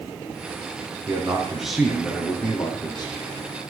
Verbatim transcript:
He had not foreseen that it would be like this.